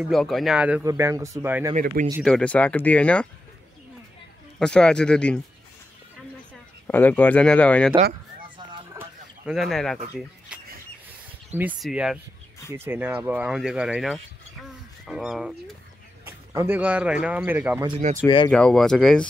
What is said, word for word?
blog होइन आजको बिहानको शुभ होइन मेरो बहिनीसित हुँदैछ आकृति होइन कस्तो आज त दिन आज घर जाने त होइन त नजाने आएको थिएँ मिस यु यार के छैन अब आउँदै गर होइन अब आउँदै गर होइन मेरो घाउमा चाहिँ नछु यार घाउ भएछ गाइस